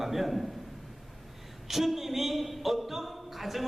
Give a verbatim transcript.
하면 주님이 어떤 가정을